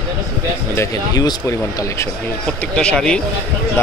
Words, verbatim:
দেখেন হিউজ পরিমাণ কালেকশন, প্রত্যেকটা শাড়ির